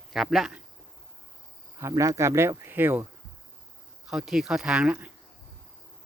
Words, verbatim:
กลับแล้วกลับแล้วกลับแล้วเที่ยวเข้าที่เข้าทางแล้ว